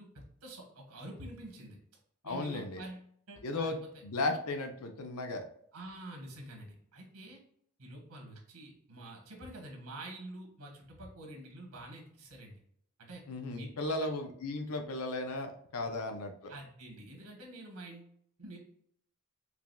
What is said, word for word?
పెద్ద సౌ ఒక అరుపు ఇనిపించింది. మేము అవునులెండి. మరి ఏదో పారిపోతే బ్లాస్ట్ అయినట్టు చిన్నగా. ఆ! నిజంగానండి. అయితే ఈలోపు వాళ్ళొచ్చి మా చెప్పాను కదండీ! మా ఇల్లు, మా చుట్టుపక్క ఓ రెండు ఇల్లులు బానే ఎతికిసారండి. అంటే హుహు. మీ పిల్లలు ఈ ఇంట్లో పిల్లలేనా? కాదా? అన్నట్లు. అదండి. ఎందుకంటే నేను మా ఇంటిని